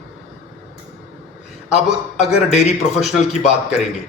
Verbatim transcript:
अब अगर dairy professional की बात करेंगे